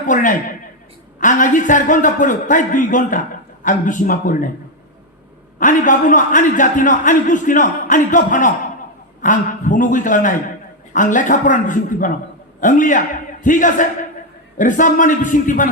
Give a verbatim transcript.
পড়ে নাই আঙাজি চার ঘন্টা পড়ে তাই দুই ঘন্টা আমি বেশি মা পড়ে নাই আনি বাবু ন আনি জাতি ন আনি গোষ্ঠী ন আনি দফা ন আং ফোনো গইতলা নাই আং লেখাপড়ান বিসিংতি পানো আংলিয়া ঠিক আছে রেসাব মানে বিসিংতি পানো